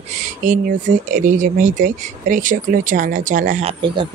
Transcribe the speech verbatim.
ఈ news reach అయితే ప్రేక్షకులు చాలా చాలా హ్యాపీగా